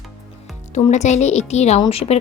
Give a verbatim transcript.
তোমরা চাইলে একটি রাউন্ড শেপের